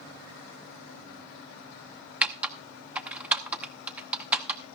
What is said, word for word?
(no speech)